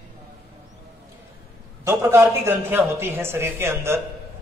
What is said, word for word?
दो प्रकार की ग्रंथियां होती हैं शरीर के अंदर,